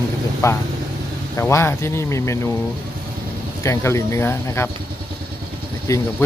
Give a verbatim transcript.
ก๋วยเตี๋ยวปลาแต่ว่าที่นี่มีเมนูแกงกะหรี่เนื้อนะครับกินกับ